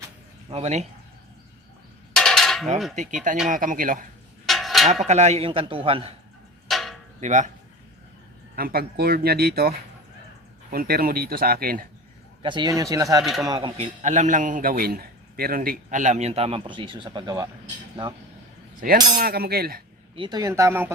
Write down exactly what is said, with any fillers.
Mga ba ni? Hmm. Oh, kita nyo mga kamukilo. Napakalayo yung kantuhan. Diba? Ang pag-curve niya dito, compare mo dito sa akin. Kasi yun yung sinasabi ko mga kamukil. Alam lang gawin, pero hindi alam yung tamang proseso sa paggawa. No? So yan ang mga kamukil. Ito yung tamang